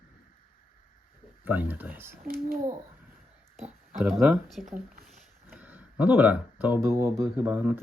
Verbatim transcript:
Fajne to jest. Wow. Prawda? Ciekawe. No dobra, to byłoby chyba na tyle.